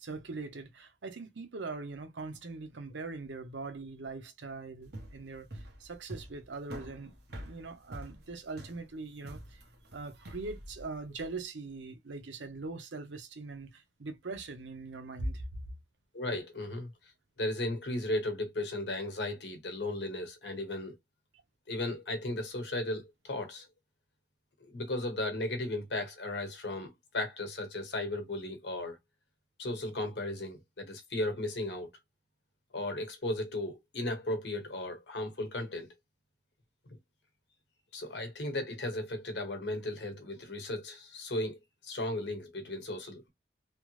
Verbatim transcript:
circulated. I think people are, you know, constantly comparing their body, lifestyle, and their success with others, and you know, um, this ultimately, you know, uh, creates uh, jealousy, like you said, low self-esteem and depression in your mind. Right. Hmm. There is an increased rate of depression, the anxiety, the loneliness, and even even I think the societal thoughts because of the negative impacts arise from factors such as cyberbullying or social comparison, that is fear of missing out or exposure to inappropriate or harmful content. So I think that it has affected our mental health with research showing strong links between social